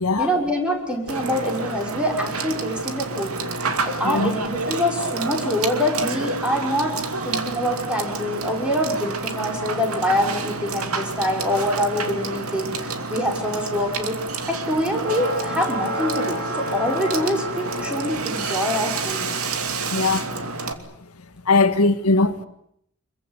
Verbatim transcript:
You Yeah. know, we are not thinking about anything else. We are actually tasting the food. Our emotions are so much lower that we are not thinking about calories, or we are not guilting ourselves that why are we eating at this time, or what are we doing eating. We have so much work to do. At two a m we have nothing to do. So all we do is we truly enjoy our food. Yeah, I agree. You know,